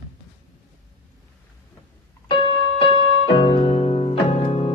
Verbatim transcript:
(no speech)